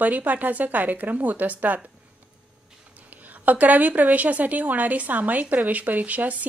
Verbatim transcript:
परिपाठाचे कार्यक्रम होत असतात. अकरावी प्रवेशासाठी होणारी सामायिक प्रवेश परीक्षा